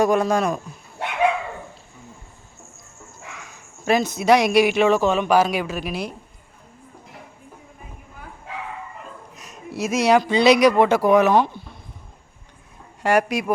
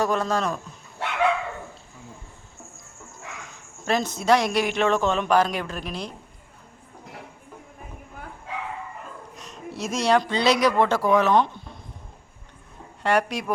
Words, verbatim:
குளம் ஃப்ரெண்ட்ஸ், இதான் எங்கள் வீட்டில் உள்ள கோலம். பாருங்கள் எப்படி இருக்குன்னு. இது என் பிள்ளைங்க போட்ட கோலம். ஹாப்பி